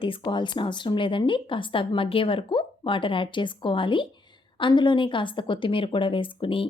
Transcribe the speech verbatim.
తీసుకోవాల్సిన అవసరం లేదండి. కాస్త మగ్గే వరకు వాటర్ యాడ్ చేసుకోవాలి. అందులోనే కాస్త కొత్తిమీర కూడా వేసుకుని